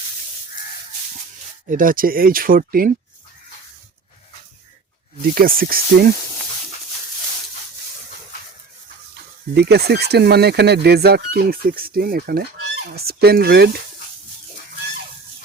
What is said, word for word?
এটা হচ্ছে H fourteen, decay sixteen. Decay sixteen মানে এখানে ডেজার্ট কিং সিক্সটিন, এখানে স্পেন রেড।